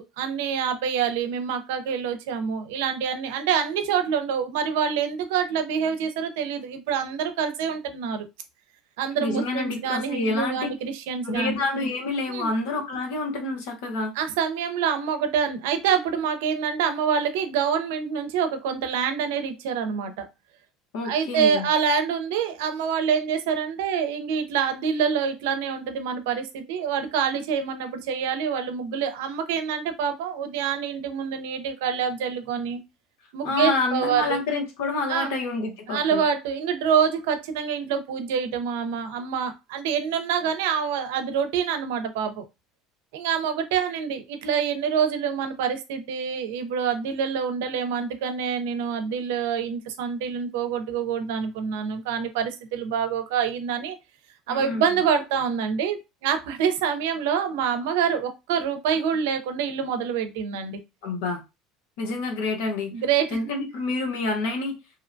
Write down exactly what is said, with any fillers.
అన్నీ ఆపేయాలి. మేము మక్కాకెళ్ళొచ్చాము. ఇలాంటియన్నీ అంటే అన్ని చోట్లుండవు. మరి వాళ్ళెందుకు అట్లా బిహేవ్ చేశారో తెలీదు. ఇప్పుడు అందరూ కలిసే ఉంటున్నారు. అందరూ నిజమేనండి. ముస్లిమ్స్ గాని, ఇప్పుడసలు హిందువులు ఎలాంటి గాని, క్రిస్టియన్స్ గాని. భేదాలు ఏమి లేవు. హ్మ్. అందరూ ఒకలాగే ఉంటున్నారు చక్కగా. ఆ సమయంలో అమ్మ ఒకటే అన్ అయితే అప్పుడు మాకేందంటే అమ్మ వాళ్ళకి గవర్నమెంట్ నుంచి ఒక కొంత ల్యాండ్ అనేది ఇచ్చారనమాట. ఓకే. అయితే ఆ ల్యాండ్ ఉంది. అమ్మ వాళ్ళేం జేశారంటే ఇంక ఇట్లా అద్దిళ్ళలో ఇట్లానే ఉంటది మన పరిస్థితి. వాడు ఖాళీ చేయమన్నప్పుడు చేయాలి. వాళ్ళు ముగ్గులు అమ్మకేందంటే పాపం ఉదయాన్నే ఇంటి ముందు నీట్‌గా కల్లాపు జల్లుకొని ఆ! అందరూ ముగ్గేసుకోవాలి. అలంకరించుకోవడం ఆ! అలవాటయి ఉండిద్ది పాపం. అలవాటు. ఇంక రోజు ఖచ్చితంగా ఇంట్లో పూజ చేయటం ఆమ. అమ్మ అంటే ఎన్నున్నా గాని ఆమ అది రొటీన్ అన్నమాట పాపం. ఇంగ ఆమె ఒకటే అనింది. "ఇట్లా ఎన్ని రోజులు మన పరిస్థితి? ఇప్పుడు అద్దిళ్ళలో ఉండలేము. అందుకనే నేను అద్దిల్లు ఇంట్లో సొంత ఇల్లుని పోగొట్టుకోకూడదనుకున్నాను. కానీ పరిస్థితులు బాగోక అయిందని" ఆమె హ్మ్. ఇబ్బంది పడతా ఉందండి. ఆ పడే సమయంలో మా అమ్మగారు ఒక్క రూపాయి గూడా లేకుండా ఇల్లు మొదలుపెట్టిందండి. అబ్బా! నిజంగా గ్రేట్ అండి. గ్రేట్. ఎందుకంటే ఇప్పుడు మీరు మీ అన్నయ్యని